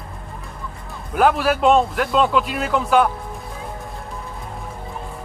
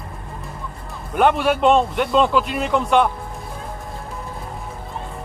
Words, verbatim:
Là, vous êtes bon, vous êtes bon, continuez comme ça.